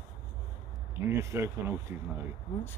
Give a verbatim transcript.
Oni jeszcze jak to nauczyć znali.